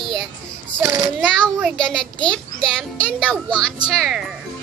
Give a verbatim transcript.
So now we're gonna dip them in the water.